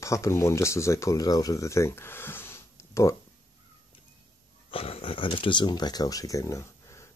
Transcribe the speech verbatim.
popping one just as I pulled it out of the thing. But I'll have to zoom back out again now.